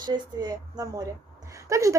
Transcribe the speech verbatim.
путешествие на море. Также